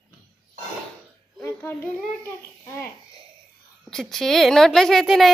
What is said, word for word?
చిచ్చి నోట్లో చేతిన